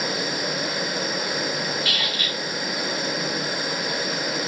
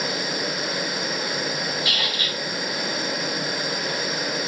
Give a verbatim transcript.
(no speech)